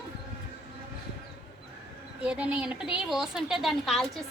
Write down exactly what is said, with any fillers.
ఏదైనా ఇనపది ఓస ఉంటే దాన్ని కాల్చేసి